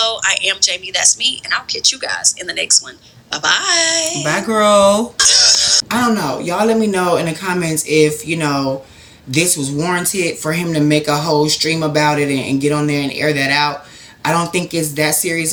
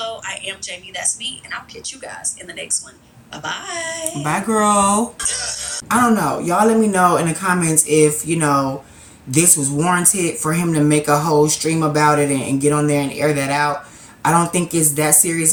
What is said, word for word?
I am Jamie, that's me, and I'll catch you guys in the next one. Bye-bye. Bye, girl. I don't know. Y'all let me know in the comments if, you know, this was warranted for him to make a whole stream about it and, and get on there and air that out. I don't think it's that serious.